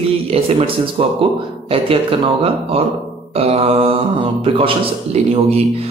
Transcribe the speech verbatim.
ऐसे मेडिसिन को आपको एहतियात करना होगा और प्रिकॉशंस लेनी होगी।